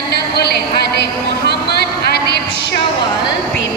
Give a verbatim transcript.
Nangoleh Arif Muhammad Arif Syawal bin